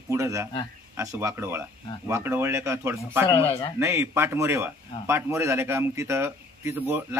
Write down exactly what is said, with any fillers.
पुढे जा, असं वाकडं वळा. वाकडं वळल्या का थोडस पाठ नाही पाठमोरे व्हा. पाठमोरे झाले का मग तिथं तिथं